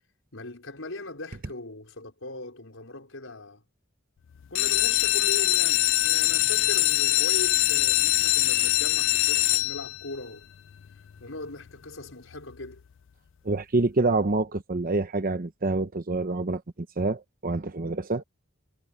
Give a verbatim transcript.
مل... كانت مليانة ضحك وصداقات ومغامرات كده. كنا بنعيشها كل يوم يعني. انا فاكر كويس ان احنا كنا بنتجمع في الفسحة بنلعب كورة و... ونقعد نحكي قصص مضحكة كده. طب احكي لي كده عن موقف ولا أي حاجة عملتها وأنت صغير عمرك ما تنساها وأنت في المدرسة.